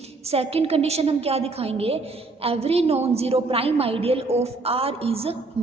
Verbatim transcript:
second condition हम क्या दिखाएंगे, every non zero prime ideal of are is